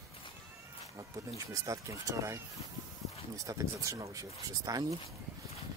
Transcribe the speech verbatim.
Odpłynęliśmy statkiem wczoraj. Statek zatrzymał się w przystani.